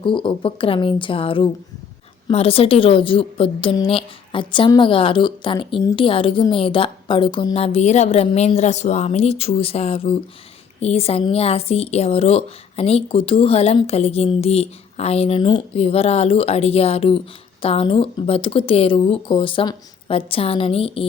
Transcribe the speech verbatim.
ఉపక్రమించారు. మరుసటి రోజు పొద్దున్నే అచ్చమ్మగారు తన ఇంటి అరుగు మీద పడుకున్న వీరబ్రహ్మేంద్ర స్వామిని చూశారు. ఈ సన్యాసి ఎవరో అని కుతూహలం కలిగింది. ఆయనను వివరాలు అడిగారు. తాను బతుకు తెరువు కోసం వచ్చానని,